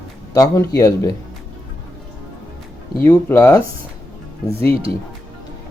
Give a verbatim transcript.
তখন কি আসবে? You plus GT.